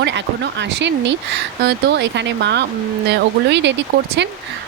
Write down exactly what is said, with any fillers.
এখনও আসেননি, তো এখানে মা ওগুলোই রেডি করছেন।